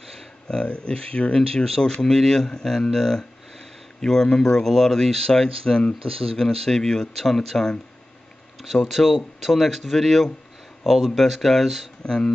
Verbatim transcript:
Uh, if you're into your social media and uh, you are a member of a lot of these sites, then this is going to save you a ton of time. So till till next video, all the best, guys, and